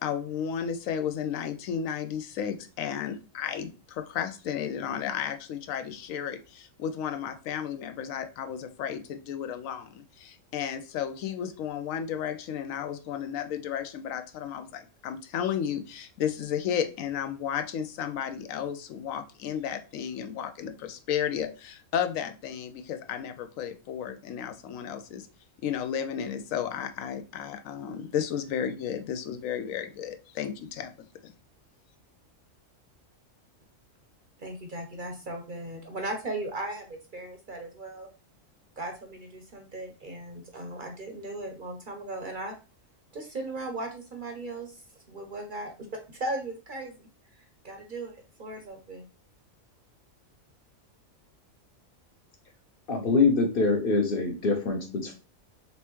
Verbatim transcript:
I want to say it was in nineteen ninety-six, and I procrastinated on it. I actually tried to share it with one of my family members. I, I was afraid to do it alone. And so he was going one direction and I was going another direction, but I told him, I was like, I'm telling you, this is a hit. And I'm watching somebody else walk in that thing and walk in the prosperity of, of that thing, because I never put it forth, and now someone else is, you know, living in it. So I, I, I um, this was very good. This was very, very good. Thank you, Tabitha. Thank you, Jackie. That's so good. When I tell you, I have experienced that as well. God told me to do something, and um, I didn't do it a long time ago. And I just sitting around watching somebody else with what God was telling you is crazy. Got to do it. Floor is open. I believe that there is a difference